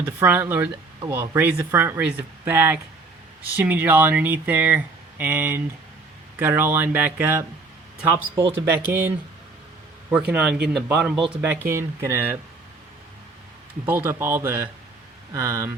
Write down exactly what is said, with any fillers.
the front, lower the, well, raise the front, raise the back, shimmied it all underneath there, and got it all lined back up. Top's bolted back in. Working on getting the bottom bolted back in. Gonna bolt up all the um,